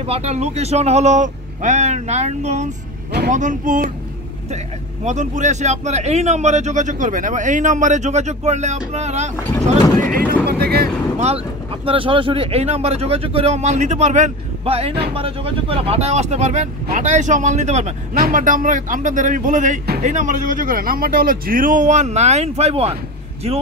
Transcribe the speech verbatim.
Butter location হলো নারায়ণগঞ্জ মদনপুর। মদনপুরে এসে আপনারা এই নাম্বারে যোগাযোগ করবেন এবং এই নাম্বারে যোগাযোগ করলে আপনারা সরাসরি এই নাম্বার থেকে মাল আপনারা সরাসরি এই নাম্বারে যোগাযোগ করেও মাল নিতে পারবেন বা এই নাম্বারে যোগাযোগ করে ভাটায় আসতে পারবেন, ভাটায় এসেও মাল নিতে পারবেন। নাম্বারটা আমরা আপনাদের আমি বলে দিই, এই নাম্বারে যোগাযোগ করেন। নাম্বারটা হলো zero one nine five one